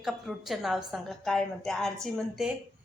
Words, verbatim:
एका फ्रूटचं नाव सांगा. काय म्हणते? आरजी म्हणते